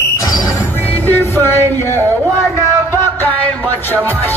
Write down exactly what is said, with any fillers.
We define, yeah, one of a kind, but you